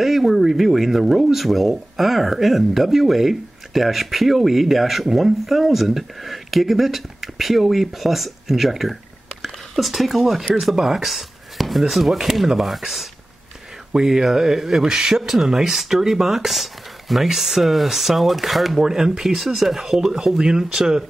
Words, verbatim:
Today we're reviewing the Roseville R N W A P O E one thousand gigabit P O E Plus injector. Let's take a look. Here's the box, and this is what came in the box. We uh, it, it was shipped in a nice sturdy box, nice uh, solid cardboard end pieces that hold it, hold the unit uh,